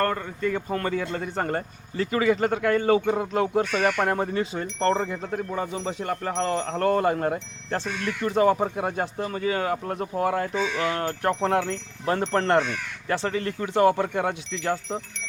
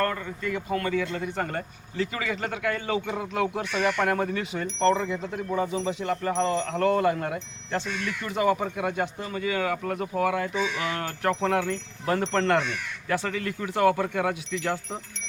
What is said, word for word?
Powder ते फॉर्ममध्ये घेतलं तरी चांगलं आहे. लिक्विड घेतलं तर काही लवकरात लवकर सगळ्या पाण्यामध्ये मिक्स होईल. पावडर घेतलं तरी बुडात जाऊन बसेल, आपल्याला हलव हलवावं लागणार आहे. त्यासाठी लिक्विडचा वापर करा जास्त, म्हणजे आपला जो फवारा आहे तो चॉक होणार नाही, बंद पडणार नाही. त्यासाठी लिक्विडचा वापर करा जास्तीत जास्त.